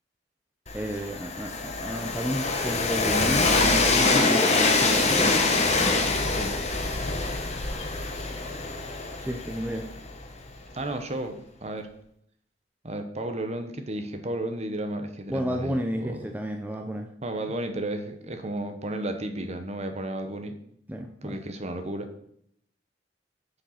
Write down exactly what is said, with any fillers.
Eh, ah, ah, ah, paling yang kayak gini sí, sí, muy Ah, no, yo, a ver, a ver, Paulo Londra, ¿qué te dije? Paulo Londra y Drama, es que Bueno, Drama Bad Bunny me dijiste o... también, lo voy a poner. No, Bad Bunny, pero es, es como poner la típica, no voy a poner Bad Bunny, Venga, porque es vale. que es una locura.